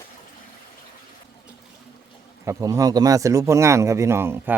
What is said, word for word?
ครับผมเฮาก็มาสรุปผลงานครับพี่น้อง